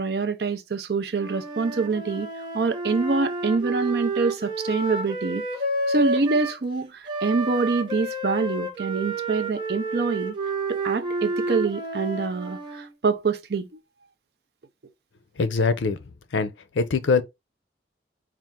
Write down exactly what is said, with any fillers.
prioritize the social responsibility or envi- environmental sustainability. So leaders who embody these values can inspire the employee to act ethically and uh, purposely. Exactly. And ethical